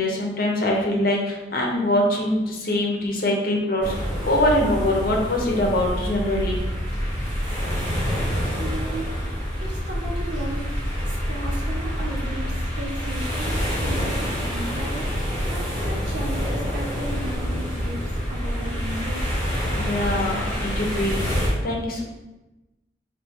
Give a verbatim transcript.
Sometimes I feel like I'm watching the same recycled clothes over and over. What was it about generally? Mm, it's the whole long expansion of deep space and the changes that we now use our environment. Yeah, it will be. Thank you so